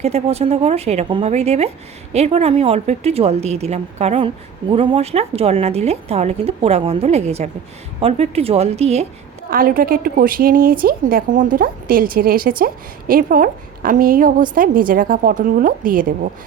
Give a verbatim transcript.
খেতে পছন্দ করো সেই রকমভাবেই দেবে। এরপর আমি অল্প একটু জল দিয়ে দিলাম, কারণ গুঁড়ো মশলা জল না দিলে তাহলে কিন্তু পোড়া গন্ধ লেগে যাবে। অল্প একটু জল দিয়ে আলুটাকে একটু কষিয়ে নিয়েছি। দেখো বন্ধুরা তেল ছেড়ে এসেছে। এরপর আমি এই অবস্থায় ভেজে রাখা পটলগুলো দিয়ে দেবো।